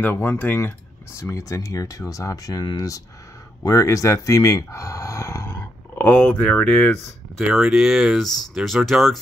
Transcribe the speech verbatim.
The one thing, I'm assuming it's in here, tools, options. Where is that theming? Oh, there it is. There it is. There's our dark